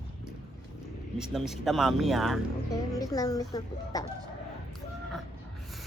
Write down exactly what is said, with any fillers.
Miss na miss kita, mami, ha? Okay, miss na miss na kita.